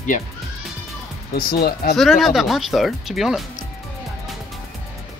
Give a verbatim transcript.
Yeah. So, still have so they don't have that much though, to be honest.